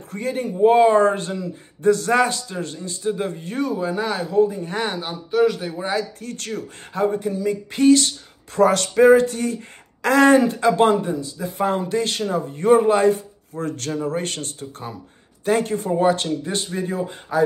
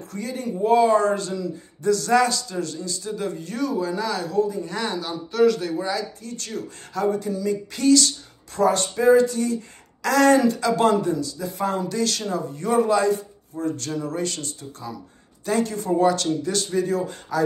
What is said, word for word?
creating wars and disasters, instead of you and I holding hand on Thursday, where I teach you how we can make peace, prosperity, and abundance the foundation of your life for generations to come. Thank you for watching this video. I